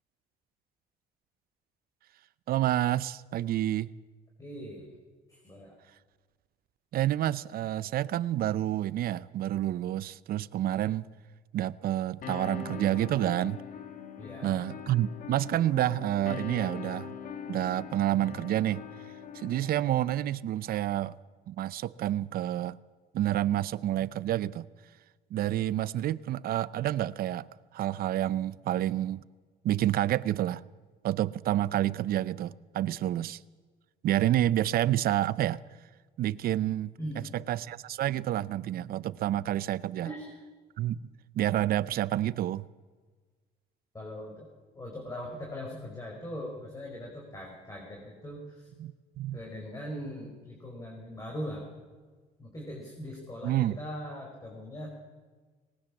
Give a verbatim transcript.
Halo Mas, pagi. Ya ini Mas, eh, saya kan baru ini ya, baru lulus. Terus kemarin dapet tawaran kerja gitu kan. Nah, Mas kan udah eh, ini ya, udah udah pengalaman kerja nih. Jadi saya mau nanya nih sebelum saya masuk kan ke beneran masuk mulai kerja gitu. Dari Mas sendiri pen- eh, ada nggak kayak hal-hal yang paling bikin kaget gitu lah waktu pertama kali kerja gitu, habis lulus? Biar ini, biar saya bisa apa ya, bikin ekspektasi yang sesuai gitu lah nantinya waktu pertama kali saya kerja. Hmm. Biar ada persiapan gitu. Hmm.